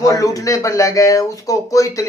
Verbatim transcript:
वो लूटने पर लगे हैं, उसको कोई